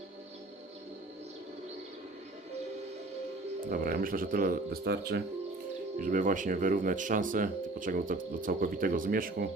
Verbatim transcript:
Dobra, ja myślę, że tyle wystarczy, żeby właśnie wyrównać szanse, tylko czego do, do całkowitego zmierzchu.